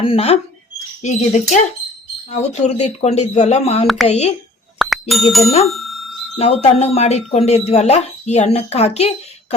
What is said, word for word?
ಅನ್ನ. ಈಗ ಇದಕ್ಕೆ ನಾವು ತುರಿದು ಇಟ್ಕೊಂಡಿದ್ವಲ್ಲ ಮಾವಿನಕಾಯಿ, ಈಗ ಇದನ್ನು ನಾವು ತಣ್ಣಗೆ ಮಾಡಿ ಇಟ್ಕೊಂಡಿದ್ವಲ್ಲ ಈ ಅನ್ನಕ್ಕೆ ಹಾಕಿ